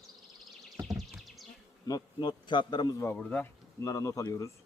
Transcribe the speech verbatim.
Not, not kağıtlarımız var burada. Bunlara not alıyoruz.